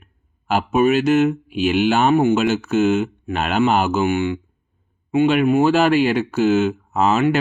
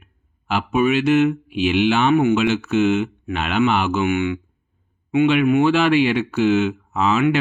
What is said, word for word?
அப்பொழுது எல்லாம் உங்களுக்கு நலமாகும். உங்கள் மூதாதையருக்கு ஆண்ட